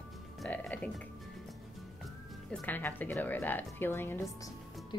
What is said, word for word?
But I think just kind of have to get over that feeling and just do